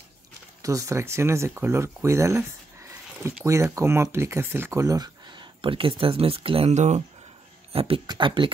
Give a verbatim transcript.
tus fracciones de color, cuídalas y cuida cómo aplicas el color, porque estás mezclando, aplicando